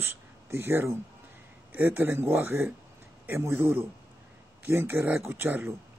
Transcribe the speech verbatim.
dijeron: este lenguaje es muy duro, ¿quién querrá escucharlo?